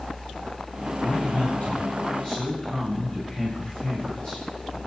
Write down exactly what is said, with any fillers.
Maps, so common became her favorites.